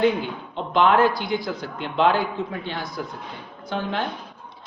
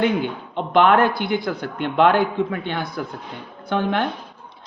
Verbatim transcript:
लेंगे और बारह चीज़ें चल सकती हैं, बारह इक्विपमेंट यहाँ से चल सकते हैं। समझ में आया?